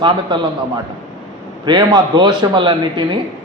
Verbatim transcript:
సామెతల్లో ఉన్నమాట, ప్రేమ దోషములన్నిటినీ